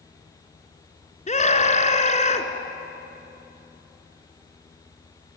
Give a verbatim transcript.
(no speech)